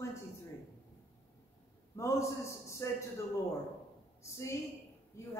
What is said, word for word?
twenty-three. Moses said to the Lord, "See, you